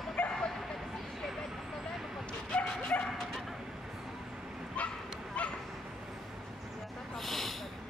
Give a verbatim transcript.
Я так